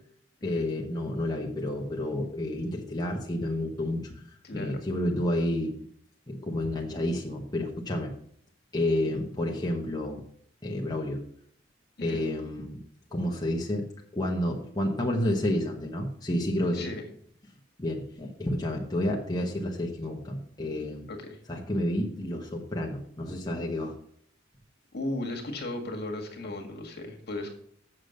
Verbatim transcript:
Eh, no, no la vi, pero, pero eh, Interestelar sí, también me gustó mucho. Me, Claro. siempre me estuvo ahí eh, como enganchadísimo. Pero escúchame, eh, por ejemplo, eh, Braulio, Ujú. eh, ¿cómo se dice? Cuando, cuando estamos hablando de series antes, ¿no? Sí, sí, creo que sí. Sí. Bien, escúchame, te voy a, te voy a decir las series que me gustan. Eh, Ok. ¿sabes qué me vi? Los Soprano. No sé si sabes de qué va. Uh, la he escuchado, pero la verdad es que no, no lo sé. ¿Podrías?